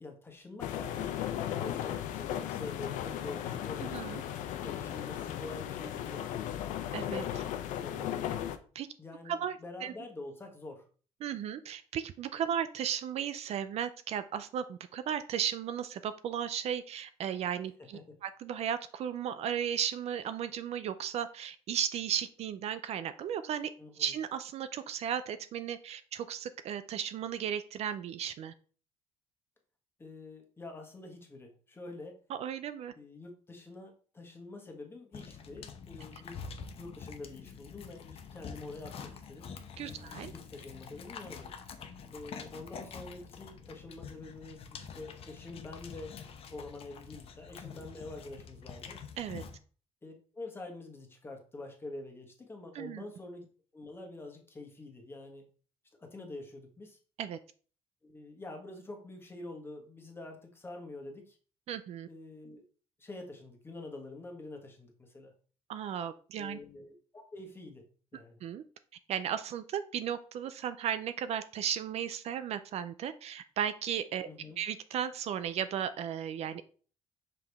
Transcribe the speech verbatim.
ya taşınma Evet. Peki bu Yani kadar sev beraber de olsak zor. Hı hı. Peki bu kadar taşınmayı sevmezken aslında bu kadar taşınmana sebep olan şey, eee, yani bir farklı bir hayat kurma arayışı mı, amacı mı yoksa iş değişikliğinden kaynaklı mı yoksa, hani, Hı hı. işin aslında çok seyahat etmeni, çok sık, eee, taşınmanı gerektiren bir iş mi? Eee, ya, aslında hiçbiri. Şöyle, A, öyle mi? eee, yurt dışına taşınma sebebim işti. Eee, bir yurt dışında bir iş buldum ve kendimi oraya atmak istedim. Güzel. İlk taşınma sebebim oydu. Eee, ondan sonraki taşınma sebebimiz, işte, eşim, ben ve o zaman evliyiz de eşim, ben ve ev arkadaşımız vardı. Evet. Eee, ev sahibimiz bizi çıkarttı, başka bir eve geçtik ama ondan Hımm. sonraki taşınmalar birazcık keyfiydi. Yani, işte, Atina'da yaşıyorduk biz. Evet. Eee, ya, burası çok büyük şehir oldu, bizi de artık sarmıyor dedik. Hı hı. Eee, şeye taşındık, Yunan adalarından birine taşındık mesela. A! Yani Eee, çok keyfiydi yani. Hı hı. Yani, aslında bir noktada sen her ne kadar taşınmayı sevmesen de belki, eee, Hı hı. evlilikten sonra ya da, eee, yani